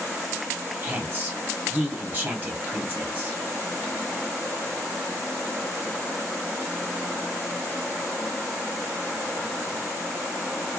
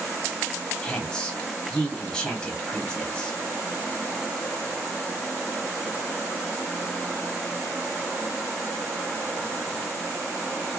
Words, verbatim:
Hence, ye enchanted princes.